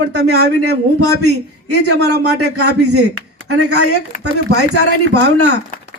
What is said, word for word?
પણ તમે આવીને હૂંફ આપી એ જ અમારા માટે કાફી છે. અને આ એક તમે ભાઈચારાની ભાવના